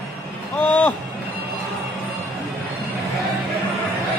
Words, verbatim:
Oh!